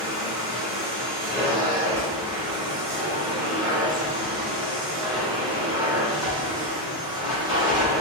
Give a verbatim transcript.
(no speech)